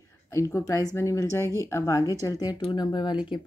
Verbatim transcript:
इनको price money मिल जाएगी। अब आगे चलते हैं टू नंबर वाले के